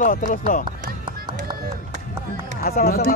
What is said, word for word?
Terus loh. Asal-asal